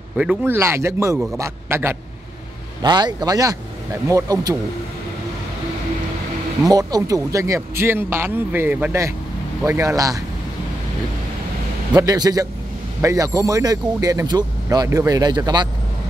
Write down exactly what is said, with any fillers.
với đúng là giấc mơ của các bác đang cần. Đấy các bác nhá. Đấy, một ông chủ Một ông chủ doanh nghiệp chuyên bán về vấn đề coi như là vật liệu xây dựng. Bây giờ có mới nơi cũ điện em xuống rồi đưa về đây cho các bác.